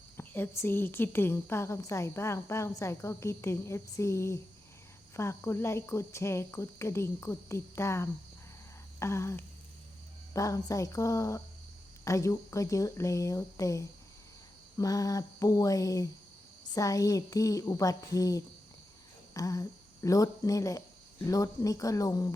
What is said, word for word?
เอฟ ซี คิดถึงป้าคำใสบ้างป้าคำใสก็คิดถึง เอฟ ซี ฝากกดไลค์กดแชร์กดกระดิ่งกดติดตามป้าคำใสก็อายุก็เยอะแล้วแต่มาป่วยสาเหตุที่อุบัติเหตุรถนี่แหละรถนี่ก็ลง